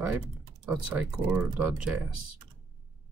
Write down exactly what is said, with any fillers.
type.sitecore.js.